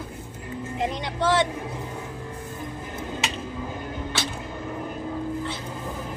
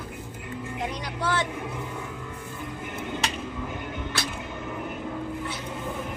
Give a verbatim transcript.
Kanina po.